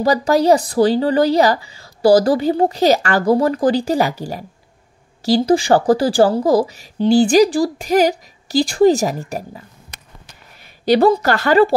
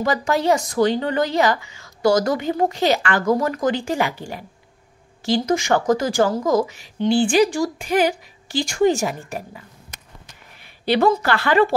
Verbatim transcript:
সংবাদ পাইয়া সৈন্য লইয়া তদভিমুখে আগমন করিতে লাগিলেন। কিন্তু শকত জঙ্গ নিজে যুদ্ধের কিছুই জানিতেন না এবং কাহারও